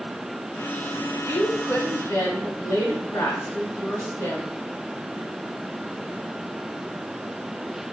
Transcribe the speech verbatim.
Use quick stem with bladed grasp for your stem.